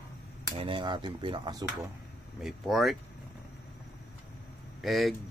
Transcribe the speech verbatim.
Ayan na yung ating pinakasup, oh. May pork, egg,